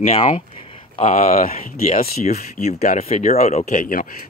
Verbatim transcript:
Now, uh, yes, you've, you've got to figure out, okay, you know,